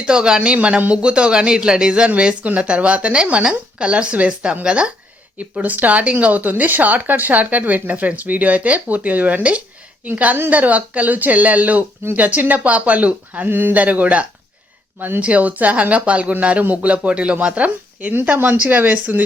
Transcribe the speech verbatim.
తో కానీ మనం ముగ్గుతో కానీ ఇట్లా డిజైన్ వేసుకున్న తర్వాతనే మనం కలర్స్ వేస్తాం కదా. ఇప్పుడు స్టార్టింగ్ అవుతుంది. షార్ట్ కట్ షార్ట్ కట్ పెట్టిన ఫ్రెండ్స్, వీడియో అయితే పూర్తిగా చూడండి. ఇంకా అందరూ అక్కలు చెల్లెళ్ళు ఇంకా చిన్న పాపలు అందరూ కూడా మంచిగా ఉత్సాహంగా పాల్గొన్నారు. ముగ్గుల పోటీలో మాత్రం ఎంత మంచిగా వేస్తుంది